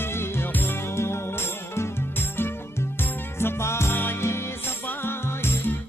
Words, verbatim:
สบายสบาย